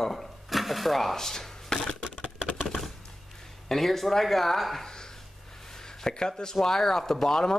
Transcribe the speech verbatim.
across. And here's what I got. I cut this wire off the bottom of